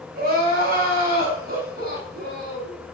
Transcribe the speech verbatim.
(no speech)